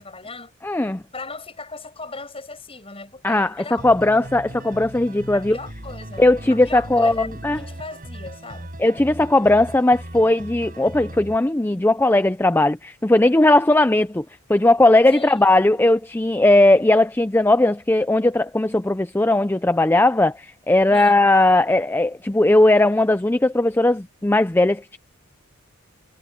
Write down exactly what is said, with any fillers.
trabalhando, hum. pra não ficar com essa cobrança excessiva, né? Porque ah, essa cobrança, essa cobrança é ridícula, viu? Coisa, eu tive essa cobrança. A gente fazia, sabe? Eu tive essa cobrança, mas foi de. Opa, foi de uma menina, de uma colega de trabalho. Não foi nem de um relacionamento, foi de uma colega Sim. de trabalho. Eu tinha. É, e ela tinha dezenove anos, porque onde eu tra... como eu sou professora, onde eu trabalhava, era. É, é, tipo, eu era uma das únicas professoras mais velhas que tinha.